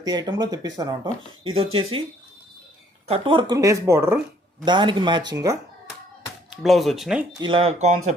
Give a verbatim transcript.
ప్రతి ఐటెంలో తెప్పిస్తాను ఉంటాం. ఇది వచ్చేసి కట్ వర్క్ లేస్ బార్డర్, దానికి మ్యాచింగ్గా బ్లౌజ్ వచ్చినాయి. ఇలా కాన్సెప్ట్